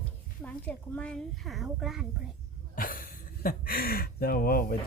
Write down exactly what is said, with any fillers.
บางเสือกุมารหาหกล้านเลยเจ้าว่าไป